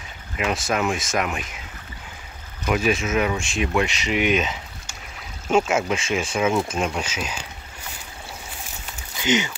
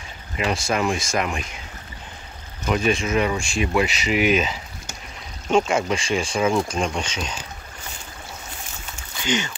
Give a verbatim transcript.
Прям самый-самый. Вот здесь уже ручьи большие. Ну как большие, сравнительно большие.